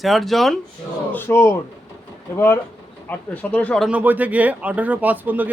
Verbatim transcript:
চারজন শোর। এবার সতেরোশো আটানব্বই থেকে আঠারোশো পাঁচ পর্যন্ত